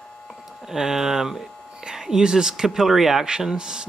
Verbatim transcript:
Um, uses capillary actions